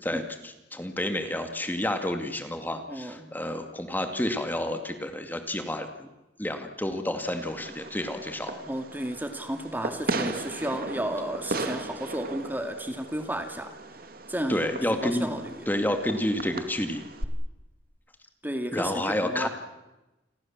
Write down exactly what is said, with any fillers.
在从北美要去亚洲旅行的话，嗯，呃，恐怕最少要这个要计划两周到三周时间，最少最少。哦，对于这长途跋涉确实是需要要事前好好做功课，提前规划一下，这样对要根据对要根据这个距离，对，然后还要看。